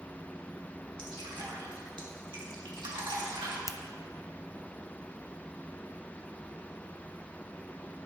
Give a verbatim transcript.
(no speech)